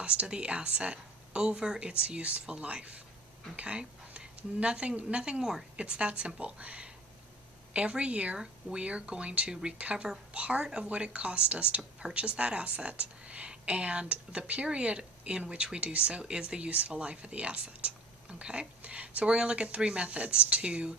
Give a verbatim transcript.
cost of the asset over its useful life. Okay? Nothing, nothing more. It's that simple. Every year we are going to recover part of what it cost us to purchase that asset, and the period in which we do so is the useful life of the asset. Okay? So we're going to look at three methods to